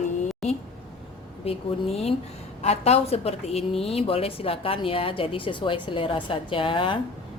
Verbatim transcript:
ini lebih kuning atau seperti ini boleh silakan ya, jadi sesuai selera saja.